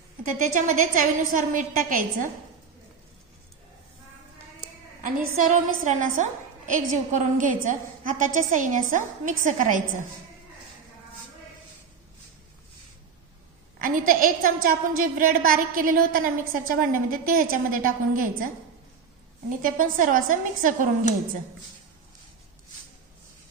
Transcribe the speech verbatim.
आता त्याच्यामध्ये चवीनुसार मीठ टाकायचं आणि सर्व मिश्रण असं एकजीव करून घ्यायचं. हाताच्या साहाय्याने असं मिक्स करायचं. आणि तर एक चमचा आपण जे ब्रेड बारीक केलेलं होतं ना मिक्सरच्या भांड्यामध्ये ते ह्याच्यामध्ये टाकून घ्यायचं आणि ते पण सर्व असं मिक्स करून घ्यायचं.